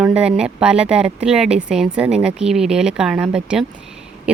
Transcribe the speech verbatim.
അതുകൊണ്ട് തന്നെ പലതരത്തിലുള്ള ഡിസൈൻസ് നിങ്ങൾക്ക് ഈ വീഡിയോയിൽ കാണാൻ പറ്റും.